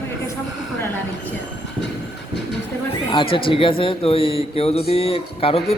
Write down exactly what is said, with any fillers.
এটা সব কুকুর আলার ইচ্ছা, বুঝতে পারছেন? আচ্ছা ঠিক আছে। তো এই কেউ যদি কারো যদি